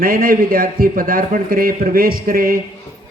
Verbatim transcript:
नए नए विद्यार्थी पदार्पण करे, प्रवेश करे